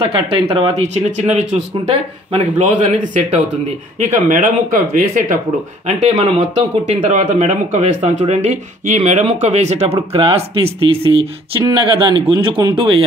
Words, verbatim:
Cut అయిన తర్వాత ఈ చిన్న చిన్నవి చూసుకుంటే మనకి బ్లౌజ్ అనేది సెట్ అవుతుంది. ఇక మెడ ముక్క వేసేటప్పుడు అంటే మనం మొత్తం కుట్టిన తర్వాత మెడ ముక్క వేస్తాం చూడండి. ఈ మెడ ముక్క వేసేటప్పుడు క్రాస్ పీస్ తీసి చిన్నగా దాన్ని గుంజుకుంటూ వేయాలి.